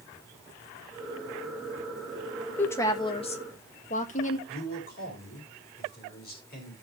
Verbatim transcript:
Two travelers walking in. You will call me if there is any